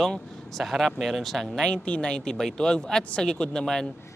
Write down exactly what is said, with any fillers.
Sa harap meron siyang ninety ninety by twelve at sa likod naman